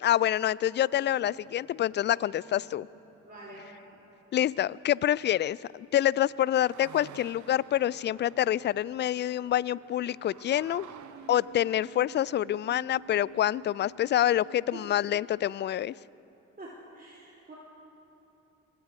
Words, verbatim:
Ah, bueno, no, entonces yo te leo la siguiente, pues entonces la contestas tú. Listo, ¿qué prefieres? ¿Teletransportarte a cualquier lugar pero siempre aterrizar en medio de un baño público lleno? ¿O tener fuerza sobrehumana pero cuanto más pesado el objeto, más lento te mueves?